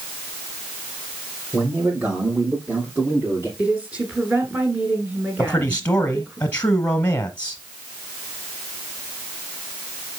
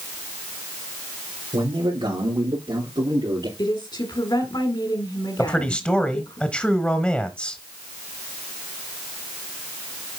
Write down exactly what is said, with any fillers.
When they were gone, we looked out of the window again. It is to prevent my meeting him again. A pretty story, a true romance.